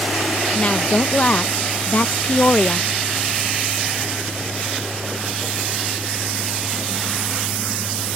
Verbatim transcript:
Now don't laugh, that's Peoria.